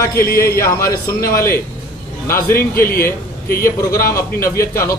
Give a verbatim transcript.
के लिए या हमारे सुनने वाले नाजरीन के लिए कि ये प्रोग्राम अपनी नवियत का अनोखा